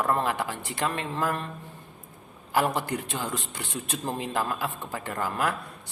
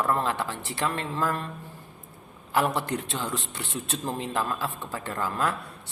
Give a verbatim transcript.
Orang mengatakan jika memang Alengka Dirjo harus bersujud meminta maaf kepada Rama,